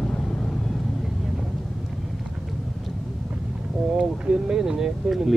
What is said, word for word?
Åh, det är meningen.